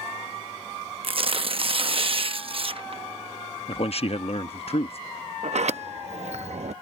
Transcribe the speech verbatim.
when she had learned the truth.